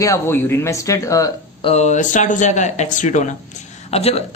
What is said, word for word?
गया वो यूरिन में स्टार्ट स्टार्ट हो जाएगा एक्सक्रीट होना। अब जब